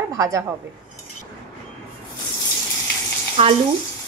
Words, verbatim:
ভাজা হবে। আলু